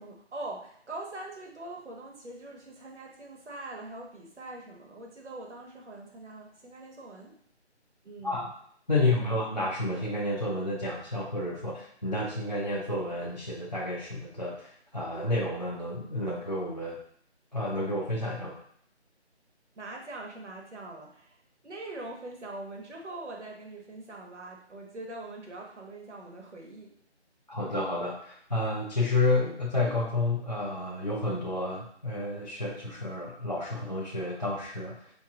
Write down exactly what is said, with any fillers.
哦，高三最多的活动其实就是去参加竞赛了，还有比赛什么的。我记得我当时好像参加了新概念作文。嗯，那你有没有拿什么新概念作文的奖项，或者说你那新概念作文你写的大概什么的啊、内容呢？能能给我们啊、能给我分享一下吗？拿奖是拿奖了，内容分享我们之后我再跟你分享吧。我觉得我们主要讨论一下我们的回忆。好的，好的。嗯，其实，在高中，呃，有很多呃学，就是老师和同学当时